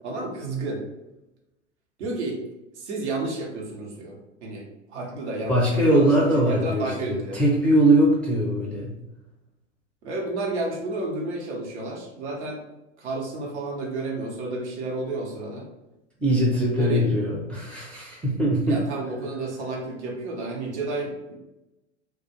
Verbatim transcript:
Adam kızgın. Diyor ki siz yanlış yapıyorsunuz diyor. Hani haklı da yanlış Başka yapıyorlar. yollar da var Etraf diyor takip işte. edildi. Tek bir yolu yok diyor böyle. Ve bunlar gelmiş bunu öldürmeye çalışıyorlar. Zaten karısını falan da göremiyor. O sırada bir şeyler oluyor o sırada. İyice triplere Hani giriyor. ya tamam o kadar da salaklık yapıyor da hani Jedi